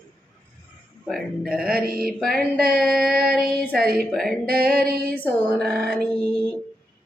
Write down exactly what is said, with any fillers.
पंढरी पंढरी सारी पंढरी सोनानी,